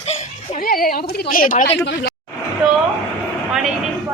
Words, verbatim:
তো অনেকদিন